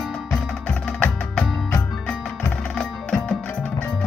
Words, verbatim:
(no speech)